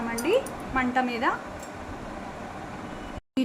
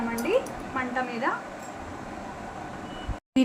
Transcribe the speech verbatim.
మంట మీద